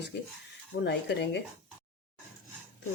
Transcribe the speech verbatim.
इसकी बुनाई करेंगे।